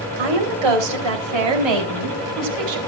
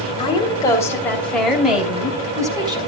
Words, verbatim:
I am the ghost of that fair maiden whose picture